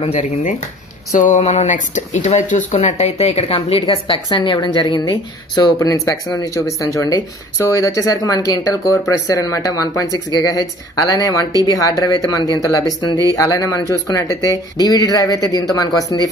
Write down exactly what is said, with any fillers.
జరిగింది. సో మనం నెక్స్ట్ ఇటువైపు చూసుకున్నట్టయితే ఇక్కడ కంప్లీట్ గా స్పెక్స్ అన్ని ఇవ్వడం జరిగింది. సో ఇప్పుడు నేను స్పెక్స్ గురించి చూపిస్తాను చూడండి. సో ఇది వచ్చేసరికి మనకి ఇంటెల్ కోర్ ప్రొసెసర్ అనమాట, one point six giga H, అలానే వన్ టీబీ హార్డ్ డ్రైవ్ అయితే మన దీంతో లభిస్తుంది. అలానే మనం చూసుకున్నట్టయితే డివిడి డ్రైవ్ అయితే దీంతో మనకు వస్తుంది.